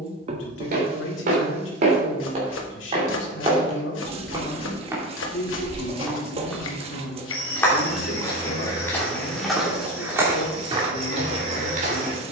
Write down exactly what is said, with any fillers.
to, to get creative energy for the shapes and the emojis behind this video because we can see this right here. So let's go and create